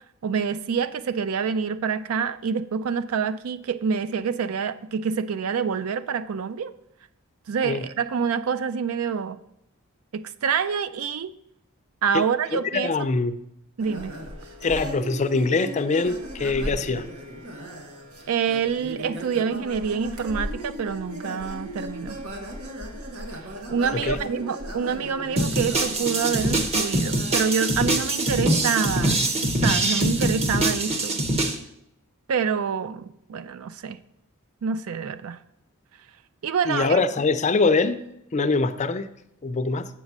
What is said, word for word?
o me decía que se quería venir para acá y después cuando estaba aquí que me decía que, sería, que, que se quería devolver para Colombia. Entonces Sí. era como una cosa así medio extraña y ¿Qué- ahora yo Era, pienso, un- dime, era profesor de inglés también? ¿Qué, qué hacía? él estudiaba ingeniería en informática pero nunca terminó. Un Ok. amigo me dijo, un amigo me dijo que eso pudo haberlo influido, pero yo, a mí no me interesaba, ¿sabes? No me interesaba eso, pero bueno, no sé, no sé de verdad. Y bueno, ¿Y ahora sabes algo de él? ¿Un año más tarde? ¿Un poco más?